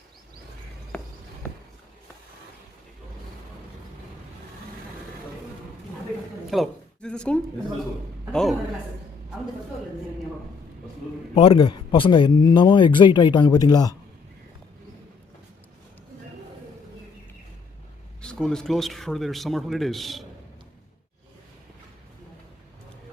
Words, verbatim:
Hello. Is this the school? Yes, school. Oh. பாருங்க பசங்க என்னமா எக்ஸைட் ஆகிட்டாங்க பார்த்தீங்களா. School is closed for their summer holidays.